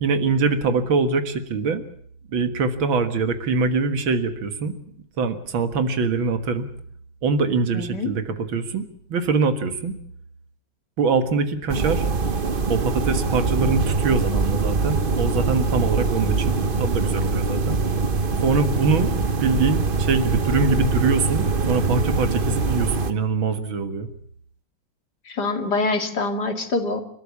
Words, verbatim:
Yine ince bir tabaka olacak şekilde bir köfte harcı ya da kıyma gibi bir şey yapıyorsun. Sana tam şeylerini atarım. Onu da ince bir şekilde kapatıyorsun ve fırına atıyorsun. Bu altındaki kaşar o patates parçalarını tutuyor zamanla zaten. O zaten tam olarak onun için. Tadı da güzel oluyor zaten. Sonra bunu bildiğin şey gibi, dürüm gibi duruyorsun. Sonra parça parça kesip yiyorsun. İnanılmaz güzel oluyor. Şu an bayağı iştahımı açtı bu.